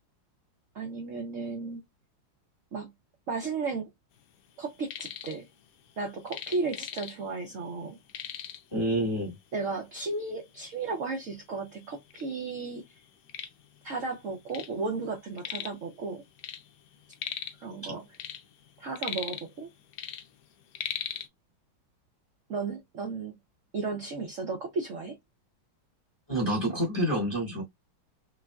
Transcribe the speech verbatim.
아니면은 막 맛있는 커피집들. 나도 커피를 진짜 좋아해서 음. 내가 취미, 취미라고 할 수 있을 것 같아. 커피 찾아보고 뭐 원두 같은 거 찾아보고 그런 거 사서 먹어보고. 너는? 넌 이런 취미 있어? 너 커피 좋아해? 어, 나도 커피를 엄청 좋아.